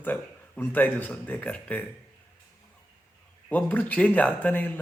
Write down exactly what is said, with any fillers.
ಉಣ್ತಾ ಇದ್ದೀವಿ ಸದ್ಯಕ್ಕೆ ಅಷ್ಟೇ. ಒಬ್ಬರು ಚೇಂಜ್ ಆಗ್ತಾನೇ ಇಲ್ಲ.